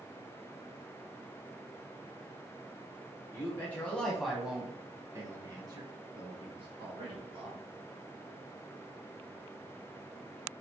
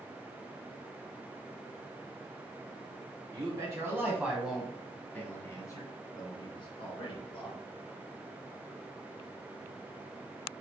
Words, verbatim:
You bet your life I won't, Finlay answered, though he was already glum.